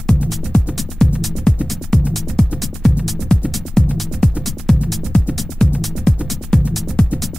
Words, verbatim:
(no speech)